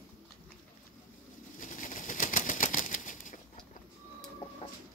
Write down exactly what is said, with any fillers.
(no speech)